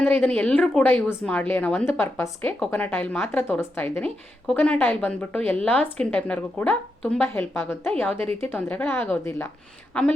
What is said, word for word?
ಅಂದರೆ ಇದನ್ನು ಎಲ್ಲರೂ ಕೂಡ ಯೂಸ್ ಮಾಡಲಿ ಅನ್ನೋ ಒಂದು ಪರ್ಪಸ್ಗೆ ಕೊಕೊನಟ್ ಆಯಿಲ್ ಮಾತ್ರ ತೋರಿಸ್ತಾ ಇದ್ದೀನಿ. ಕೊಕೊನಟ್ ಆಯಿಲ್ ಬಂದುಬಿಟ್ಟು ಎಲ್ಲ ಸ್ಕಿನ್ ಟೈಪ್ನವ್ರಿಗೂ ಕೂಡ ತುಂಬ ಹೆಲ್ಪ್ ಆಗುತ್ತೆ, ಯಾವುದೇ ರೀತಿ ತೊಂದರೆಗಳಾಗೋದಿಲ್ಲ. ಆಮೇಲೆ